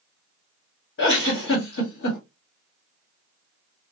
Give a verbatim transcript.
(no speech)